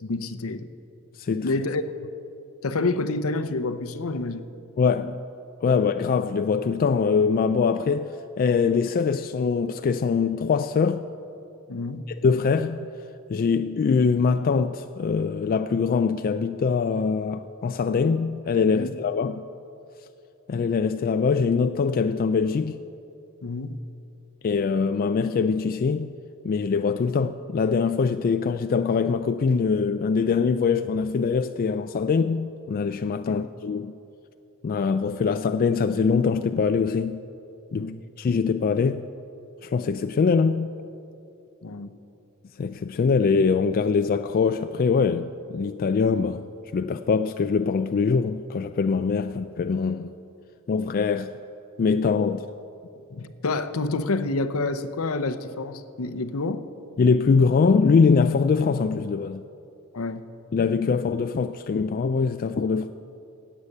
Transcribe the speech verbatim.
Mixité. C'est tr- Mais ta, ta famille côté italien, tu les vois plus souvent, j'imagine. Ouais, ouais, ouais, grave, je les vois tout le temps. Euh, mais bon, après, euh, les sœurs, elles sont, parce qu'elles sont trois sœurs et Mhm. deux frères. J'ai eu ma tante, euh, la plus grande, qui habite à- en Sardaigne. Elle, elle est restée Mhm. là-bas. Elle, elle est restée là-bas. J'ai une autre tante qui habite en Belgique Mhm. et euh, ma mère qui habite ici. Mais je les vois tout le temps. La dernière fois, j'étais, quand j'étais encore avec ma copine, euh, un des derniers voyages qu'on a fait d'ailleurs, c'était en Sardaigne. On est allé chez ma tante. Ouais. On a refait la Sardaigne. Ça faisait longtemps que je n'étais pas allé aussi. Depuis petit, j'étais pas allé. Franchement, c'est exceptionnel, hein. Ouais. C'est exceptionnel. Et on garde les accroches. Après, ouais, l'italien, bah, je le perds pas parce que je le parle tous les jours, hein. Quand j'appelle ma mère, quand j'appelle mon, mon frère, mes tantes. Toi, ton, ton frère, il y a quoi, c'est quoi l'âge différence? Il il est plus grand? Il est plus grand. Lui, il est né à Fort-de-France en plus de base. Ouais. Il a vécu à Fort-de-France parce que mes parents, ouais, ils étaient à Fort-de-France.